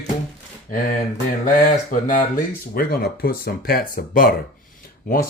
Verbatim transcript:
And then last but not least, we're going to put some pats of butter. Once